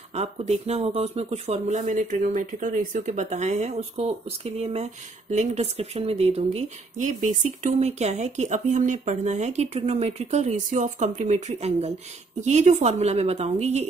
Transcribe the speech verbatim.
आपको देखना होगा, उसमें कुछ फॉर्मूला मैंने ट्रिग्नोमेट्रिकल रेशियो के बताए हैं, उसको उसके लिए मैं लिंक डिस्क्रिप्शन में दे दूंगी। ये बेसिक टू में क्या है कि अभी हमने पढ़ना है कि trigonometrical ratio of complementary angle, ये जो फॉर्मूला मैं बताऊंगी ये